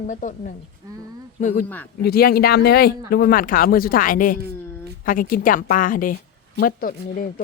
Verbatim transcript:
เมื่อต้นหนึ่งมือกูอยู่ที่ยังอีดำเลยลุงไปหมัดขาวมือสุดท้ายเด้พากันกินจำปลาเด้เมื่อต้นนี่เด้